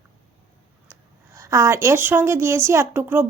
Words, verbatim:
আর এর সঙ্গে দিয়েছি এক টুকরো